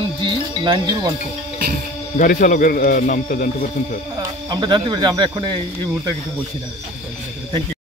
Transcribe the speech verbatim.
G nine zero one four. গাড়ি চালকের নামটা জানতে পারছেন স্যার? আমরা জানতে পেরেছি, আমরা এখন এই মুহূর্তে কিছু বলছি না। Thank you.